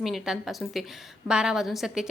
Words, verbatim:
मिनिटांपासून ते बारा वाजून सत्तेचाळीस